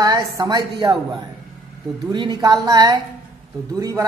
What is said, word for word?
समय दिया हुआ है तो दूरी निकालना है तो दूरी